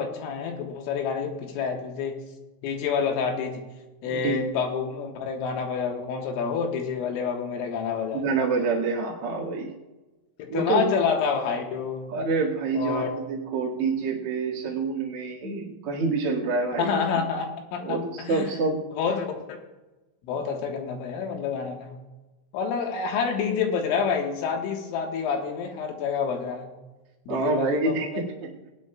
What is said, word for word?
अच्छा है कि बहुत सारे गाने जो पिछले आए थे, जैसे डीजे वाला था, डीजे डी ए बाबू मेरा गाना बजा दो, कौन सा था वो, डीजे वाले बाबू मेरा गाना बजा दो। गाना बजा दे, हाँ हाँ वही। वो तो, कितना चला था भाई वो। अरे भाई जहाँ और पे देखो डीजे पे, सलून में, कहीं भी चल रहा है भाई। वो तो सब सब। बहुत बहुत बहुत अच्छा गाना था यार, मतलब गाना था। मतलब हर डीजे बज रहा है भाई, शादी शादी वादी में हर जगह बज रहा है, डीजे हाँ वाले भाई। बाबू